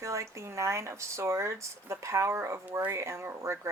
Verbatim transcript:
feel like the Nine of Swords, the power of worry and regret